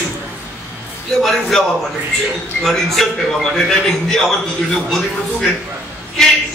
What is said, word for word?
એટલે મારી ઉડાવવા માટે છે, મારી ઇન્સલ્ટ કરવા માટે. હિન્દી આવડતું હતું એટલે ઉભો થઈને શું કે